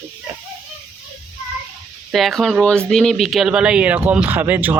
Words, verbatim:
তো এখন রোজ দিনই বিকেলবেলায় এরকমভাবে ঝড়